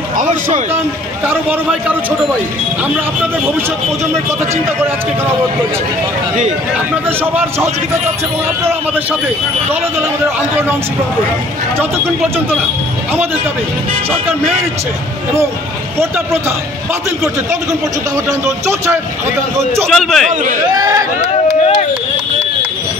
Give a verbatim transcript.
আমার সন্তান কারো বড় ভাই কারো ছোট ভাই, আমরা আপনাদের ভবিষ্যৎ প্রজন্মের কথা চিন্তা করে আজকে এখানে অবরোধ করছি। আপনাদের সবার সহযোগিতা চাচ্ছে এবং আপনারা আমাদের সাথে দলে দলে আমাদের আন্দোলনে অংশগ্রহণ করুন। যতক্ষণ পর্যন্ত না আমাদের দাবি সরকার মেনে নিচ্ছে এবং কোটা প্রথা বাতিল করছে, ততক্ষণ পর্যন্ত আমাদের আন্দোলন চলছে, আমাদের আন্দোলন চলবে।